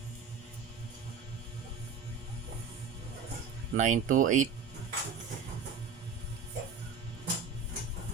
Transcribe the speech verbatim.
nine two eight